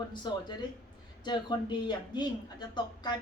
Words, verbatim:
คนโสดจะได้เจอคนดีอย่างยิ่งอาจจะตกกลาย